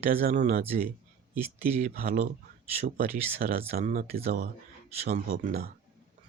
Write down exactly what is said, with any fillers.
এটা জানো না যে স্ত্রীর ভালো সুপারিশ ছাড়া জান্নাতে যাওয়া সম্ভব না।